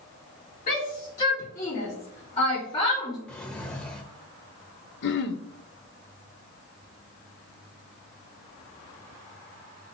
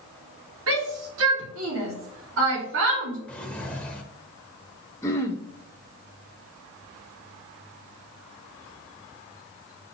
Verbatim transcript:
Mister Penis, I found...